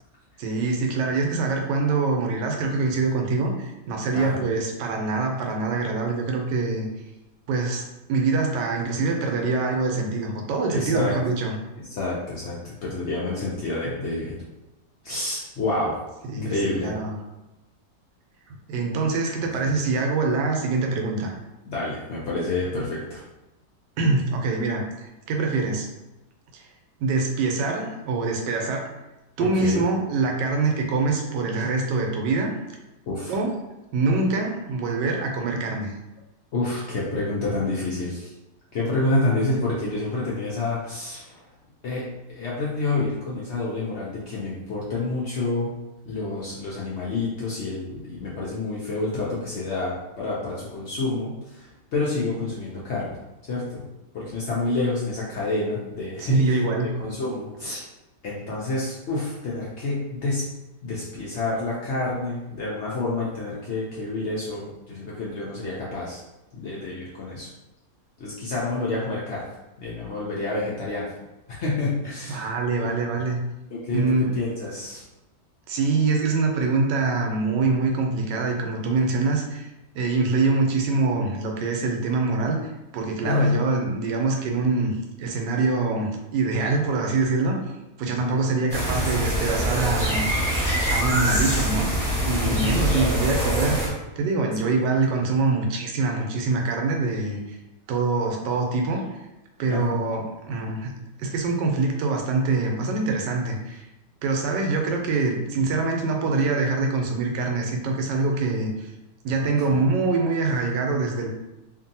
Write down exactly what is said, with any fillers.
Sí, sí, claro. Y es que saber cuándo morirás, creo que coincido contigo, no sería Claro, pues para nada, para nada agradable. Yo creo que pues mi vida hasta inclusive perdería algo de sentido, o todo el sentido, mejor exacto, dicho. exacto, exacto. Perdería el sentido de, de vivir. Wow, Sí, sí, increíble. claro. Entonces, ¿qué te parece si hago la siguiente pregunta? Dale, me parece perfecto. Ok, mira, ¿qué prefieres? ¿Despiezar o despedazar tú Ok, mismo la carne que comes por el resto de tu vida uf, o nunca volver a comer carne? uf, qué pregunta tan difícil. Qué pregunta tan difícil porque yo siempre tenía esa... eh, he aprendido a vivir con esa doble moral de que me importan mucho los, los animalitos y, el, y me parece muy feo el trato que se da para, para su consumo, pero sigo consumiendo carne, ¿cierto? Porque uno está muy lejos en esa cadena de, Sí, yo de igual. consumo. Entonces, uff, tener que des- despiezar la carne de alguna forma y tener que, que vivir eso, yo siento que yo no sería capaz de, de vivir con eso. Entonces, quizá no me volvería a comer carne, eh, no me volvería vegetariano. Vale, vale, vale. ¿Tú qué, tú qué Mm, piensas? sí, es que es una pregunta muy, muy complicada y como tú mencionas, eh, influye muchísimo lo que es el tema moral, porque claro, Claro, yo digamos que en un escenario ideal, por así decirlo, pues yo tampoco sería capaz de despedazar a, a un animalito, ¿no? Y menos que me lo voy a comer. Te digo, yo igual consumo muchísima, muchísima carne de todo, todo tipo, claro. pero mm, es que es un conflicto bastante, bastante interesante. Pero, ¿sabes? Yo creo que sinceramente no podría dejar de consumir carne. Siento que es algo que ya tengo Ok. muy, muy arraigado desde